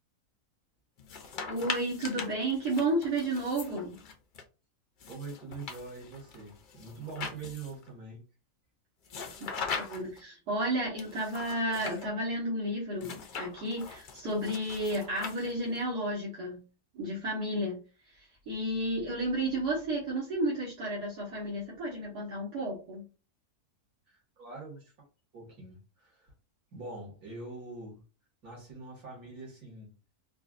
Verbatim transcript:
Oi, tudo bem? Que bom te ver de novo. Oi, tudo jóia, e você? Muito bom te ver de novo também. Olha, eu tava, eu tava lendo um livro aqui sobre árvore genealógica de família. E eu lembrei de você, que eu não sei muito a história da sua família. Você pode me contar um pouco? Claro, eu vou te falar um pouquinho. Bom, eu nasci numa família assim.